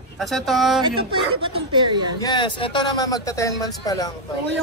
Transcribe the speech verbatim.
Asa to? Ito yung... pwede ba itong pair yan? Yes, ito naman magta ten months pa lang. Oh,